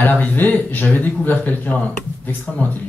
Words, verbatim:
À l'arrivée, j'avais découvert quelqu'un d'extrêmement intelligent,